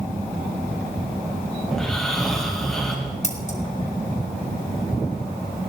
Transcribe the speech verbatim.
(no speech)